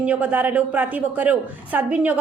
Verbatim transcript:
వినియోగదారులు ప్రతి ఒక్కరూ సద్వినియోగం